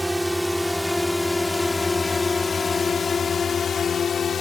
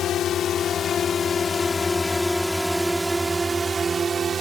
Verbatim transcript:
(no speech)